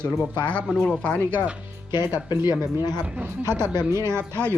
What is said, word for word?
ส่วนระบบฝาครับมาดูระบบฝานี่ก็แกตัดเป็นเหลี่ยมแบบนี้นะครับถ้าตัดแบบนี้นะครับถ้าอยู่